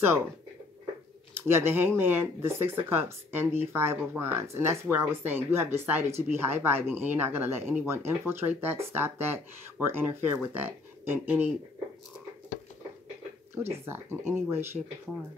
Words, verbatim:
So you have the Hangman, the Six of Cups, and the Five of Wands. And that's where I was saying you have decided to be high-vibing, and you're not going to let anyone infiltrate that, stop that, or interfere with that in any, what is that, in any way, shape, or form.